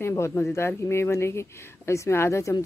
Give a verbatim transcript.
हैं। बहुत मज़ेदार कीमे बनेगी। इसमें आधा चम्मच